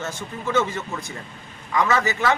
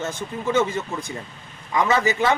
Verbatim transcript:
Supreme কোর্টে অভিযোগ করেছিলেন। আমরা দেখলাম